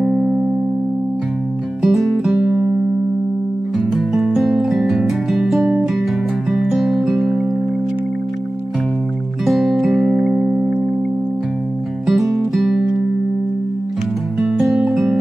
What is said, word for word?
(no speech)